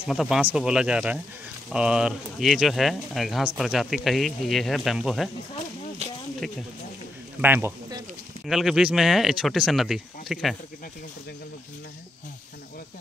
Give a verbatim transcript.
मतलब बांस को बोला जा रहा है। और ये जो है घास प्रजाति का ही ये है, बैम्बो है, ठीक है, बैम्बो। जंगल के बीच में है एक छोटी सी नदी, ठीक है।